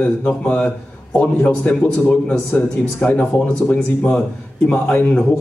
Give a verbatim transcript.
Nochmal ordentlich aufs Tempo zu drücken, das Team Sky nach vorne zu bringen, sieht man immer einen hoch